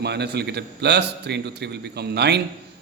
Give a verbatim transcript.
minus will get a plus, three into three will become nine.